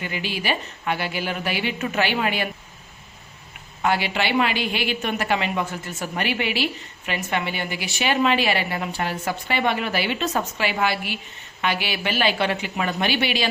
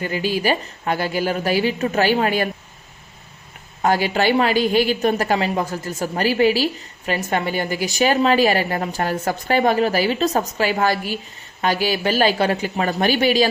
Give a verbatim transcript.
Ready ಇದೆ. ಹಾಗಾಗಿ ಎಲ್ಲರೂ ದಯವಿಟ್ಟು ಟ್ರೈ ಮಾಡಿ ಅಂತ ಹಾಗೆ ಟ್ರೈ ಮಾಡಿ ಹೇಗಿತ್ತು ಅಂತ ಕಮೆಂಟ್ ಬಾಕ್ಸಲ್ಲಿ ತಿಳಿಸೋದು ಮರಿಬೇಡಿ. ಫ್ರೆಂಡ್ಸ್ ಫ್ಯಾಮಿಲಿಯೊಂದಿಗೆ ಶೇರ್ ಮಾಡಿ. ಯಾರೆಲ್ಲ ನಮ್ಮ ಚಾನಲ್ಗೆ ಸಬ್ಸ್ಕ್ರೈಬ್ ಆಗಿರೋ ದಯವಿಟ್ಟು ಸಬ್ಸ್ಕ್ರೈಬ್ ಆಗಿ ಹಾಗೆ ಬೆಲ್ ಐಕಾನ್ ಕ್ಲಿಕ್ ಮಾಡೋದು ಮರಿಬೇಡಿ.